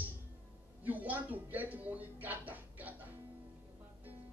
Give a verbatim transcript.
You want to get money, gather, gather.